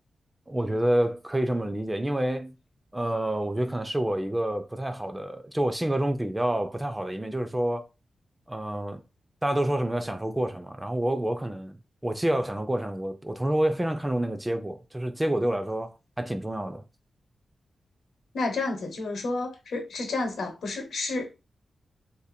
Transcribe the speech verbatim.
我觉得可以这么理解，因为呃，我觉得可能是我一个不太好的，就我性格中比较不太好的一面，就是说，呃，大家都说什么要享受过程嘛，然后我我可能我既要享受过程，我我同时我也非常看重那个结果，就是结果对我来说还挺重要的。那这样子就是说，是是这样子的，不是是